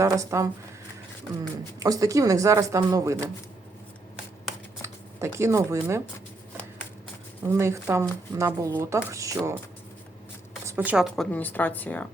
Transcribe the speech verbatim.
Зараз там, ось такі в них зараз там новини. Такі новини в них там на болотах, що спочатку адміністрація